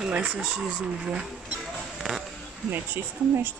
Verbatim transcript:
Месо ще излова. Не, че искам нещо